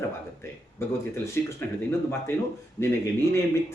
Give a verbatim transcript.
ಭಗವದ್ಗೀತೆಯಲ್ಲಿ ಶ್ರೀಕೃಷ್ಣ ಹೇಳಿದ ಇನ್ನೊಂದು ಮಾತೇನು, ನಿನಗೆ ನೀನೇ ಮಿತ್ರ